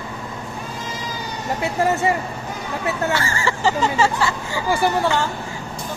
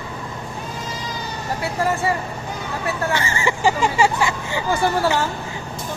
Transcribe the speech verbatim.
Lapit na lang, sir. Lapit na lang. Tapusan mo na lang.